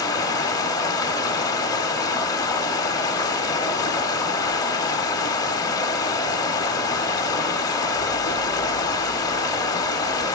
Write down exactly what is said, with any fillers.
(no speech)